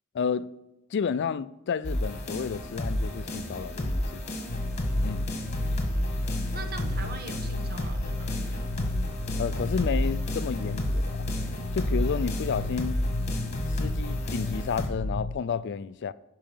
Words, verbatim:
呃，基本上在日本所谓的痴汉就是性骚扰的意思。嗯，那像台湾也有性骚扰的吗？呃，可是没这么严格啊。就比如说你不小心司机紧急刹车，然后碰到别人一下，